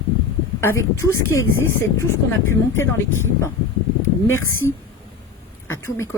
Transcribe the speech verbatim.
avec tout ce qui existe et tout ce qu'on a pu monter dans l'équipe. Merci à tous mes collègues.